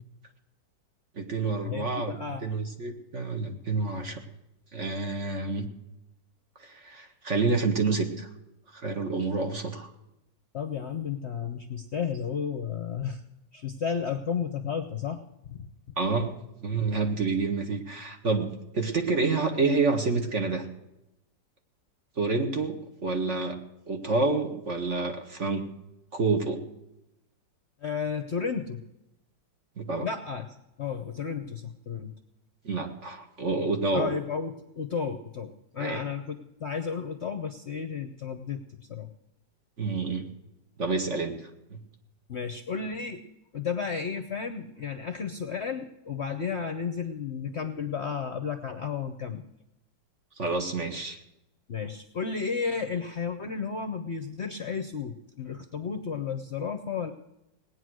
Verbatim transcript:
ميتين واربعة ولا ميتين يبقى وستة ولا ميتين وعشرة؟ آم، خلينا في ميتين وستة، خير الأمور أوسطها. طب يا عم انت مش مستاهل اهو. مش مستاهل، الارقام متفاوتة صح؟ اه الهبد بيجيب نتيجة. طب تفتكر ايه ايه هي عاصمة كندا؟ تورنتو ولا اوتاو ولا فانكوفو؟ آه، تورنتو. غلط. لا اه تورنتو صح، تورنتو. لا، أو- اوتاو. اه يبقى أوت- اوتاوا اوتاوا. انا انا ايوه. كنت عايز اقول اوتاوا بس ايه ترددت بصراحة. أمم. طب اسأل انت. ماشي قول لي. ده بقى ايه فاهم يعني، اخر سؤال وبعديها ننزل نكمل بقى، قبلك على القهوة ونكمل. خلاص ماشي. ماشي قول لي ايه الحيوان اللي هو ما بيصدرش اي صوت، الاخطبوط ولا الزرافة ولا